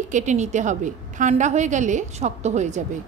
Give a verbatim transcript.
কেটে নিতে হবে, ঠান্ডা হয়ে গেলে শক্ত হয়ে যাবে।